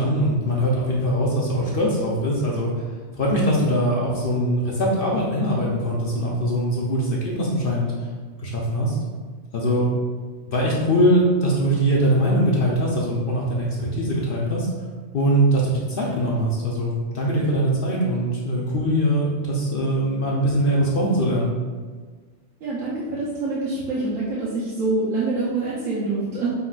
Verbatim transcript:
Und man hört auf jeden Fall raus, dass du auch stolz drauf bist. Also freut mich, dass du da auf so ein Rezept hinarbeiten konntest und auch so ein so gutes Ergebnis anscheinend geschaffen hast. Also war echt cool, dass du hier deine Meinung geteilt hast, also und auch deine Expertise geteilt hast und dass du dir Zeit genommen hast. Also danke dir für deine Zeit und äh, cool hier, das äh, mal ein bisschen mehr Respons zu lernen. Ja, danke für das tolle Gespräch und danke, dass ich so lange darüber erzählen durfte.